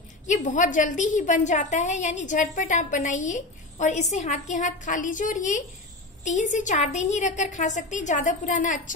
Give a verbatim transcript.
ये बहुत जल्दी ही बन जाता है, यानी झटपट आप बनाइए और इसे हाथ के हाथ खा लीजिए। और ये तीन से चार दिन ही रखकर खा सकते हैं, ज्यादा पुराना अच्छा